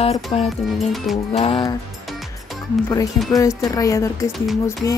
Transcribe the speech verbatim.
para tener en tu hogar, como por ejemplo este rallador que estuvimos viendo.